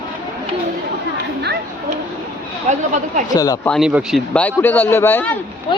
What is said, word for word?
चला पाणी बक्षीस. बाय कुठे चाललोय बाय?